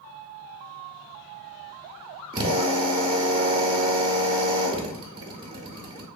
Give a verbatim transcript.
(no speech)